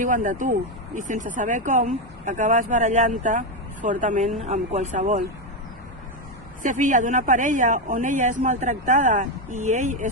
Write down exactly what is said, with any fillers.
Diuen de tu, i sense saber com, acabes barallant-te fortament amb qualsevol. Ser filla d'una parella on ella és maltractada i ell és